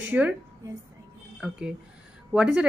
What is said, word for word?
Sure? Yes, I can. Okay. What is your